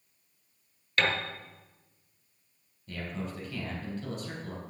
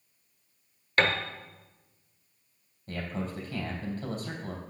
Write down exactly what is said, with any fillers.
They approach the camp until a circle of